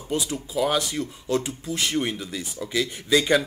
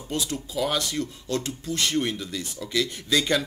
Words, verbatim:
supposed to coerce you or to push you into this, okay? They can